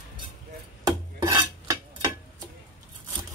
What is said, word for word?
(no speech)